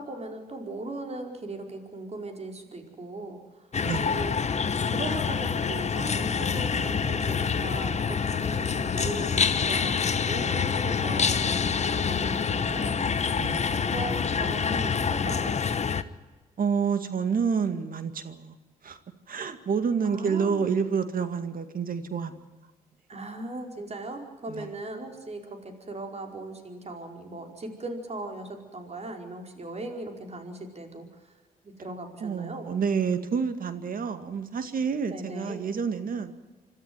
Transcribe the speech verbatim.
보면은 또 모르는 길이 이렇게 궁금해질 수도 있고. 어 저는 많죠. 모르는 길로 아. 일부러 들어가는 걸 굉장히 좋아합니다. 아 진짜요? 네. 그러면은 혹시 그렇게 들어가 보신 경험이 뭐 집 근처여셨던가요? 아니면 혹시 여행 이렇게 다니실 때도 이 들어가 어 보셨나요? 네. 둘 다인데요. 음 사실 제가 네네. 예전에는